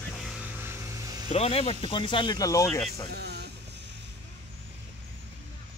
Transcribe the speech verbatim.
త్రోనే but కొన్నిసార్లు ఇట్లా లోగా వేస్తాడు.